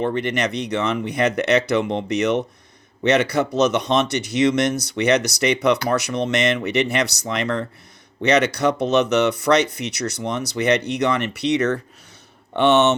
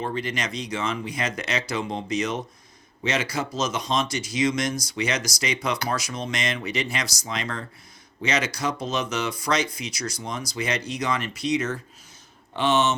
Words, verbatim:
Before we didn't have Egon, we had the Ectomobile. We had a couple of the Haunted Humans. We had the Stay Puft Marshmallow Man. We didn't have Slimer. We had a couple of the Fright Features ones. We had Egon and Peter. Um,